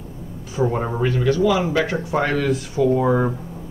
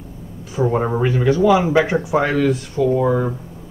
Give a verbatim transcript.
for whatever reason, because one, Backtrack five is for